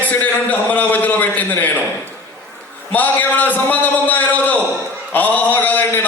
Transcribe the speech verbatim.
నుండి అమ్మనా మధ్యలో పెట్టింది నేను. మాకేమైనా సంబంధం ఉందా ఈరోజు? ఆహా కాదండి.